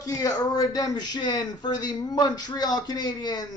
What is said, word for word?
Redemption for the Montreal Canadiens.